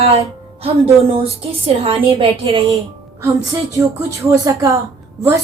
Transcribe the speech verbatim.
हम दोनों उसके सिरहाने बैठे रहे। हमसे जो कुछ हो सका वह